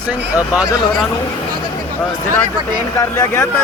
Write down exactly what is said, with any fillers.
ਸਿੰਘ ਬਾਦਲ ਹੋਰਾਂ ਨੂੰ ਜਿਹੜਾ ਡਿਟੇਨ ਕਰ ਲਿਆ ਗਿਆ।